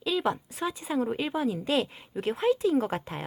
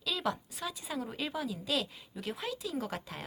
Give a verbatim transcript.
일 번, 스와치상으로 일 번인데 이게 화이트인 것 같아요.